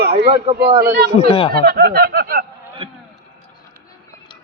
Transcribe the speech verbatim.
అయిపోకపోవాలని